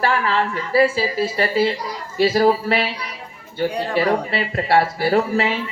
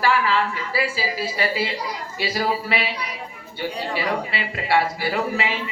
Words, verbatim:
नाम हृदय से तिष्ठते, किस रूप में? ज्योति के रूप में, प्रकाश के रूप में।